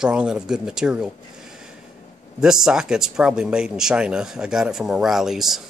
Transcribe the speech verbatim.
strong and of good material. This socket's probably made in China. I got it from O'Reilly's.